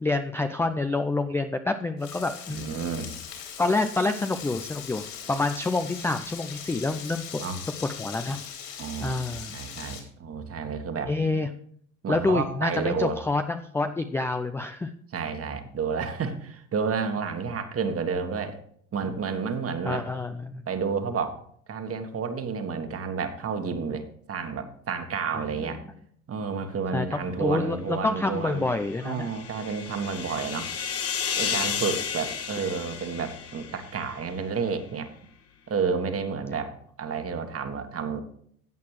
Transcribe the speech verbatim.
เรียน Python เนี่ยลงลงเรียนไปแป๊บนึงแล้วก็แบบตอนแรกตอนแรกสนุกอยู่สนุกอยู่ประมาณชั่วโมงที่สามชั่วโมงที่สี่เริ่มเริ่มปวดปวดหัวแล้วนะอ่าใช่ใช่โอ้ใช่เลยคือแบบเอแล้วดูอีกน่าจะไม่จบคอร์สนะคอร์สอีกยาวเลยว่ะใช่ใช่ดูแล้วดูแล้วหลังยากขึ้นกว่าเดิมด้วยเหมือนเหมือนมันเหมือนแบบไปดูเขาบอกการเรียนโค้ดดิ้งเนี่ยเหมือนการแบบเข้ายิมเลยสร้างแบบสร้างกาวอะไรอย่างเงี้ยเออมันคือมันการทวนเราต้องทำบ่อยๆด้วยนะการเป็นทำบ่อยๆเนาะเป็นการฝึกแบบเออเป็นแบบตรรกะเนี่ยเป็นเลขเนี่ยเออไม่ได้เหมือนแบบอะไรที่เราทำอะทำ